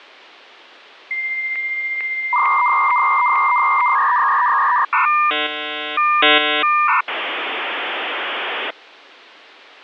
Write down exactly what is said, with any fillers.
(no speech)